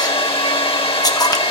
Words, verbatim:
(no speech)